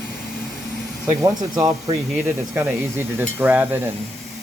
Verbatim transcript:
It's like once it's all preheated, it's kind of easy to just grab it and